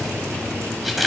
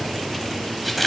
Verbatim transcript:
(no speech)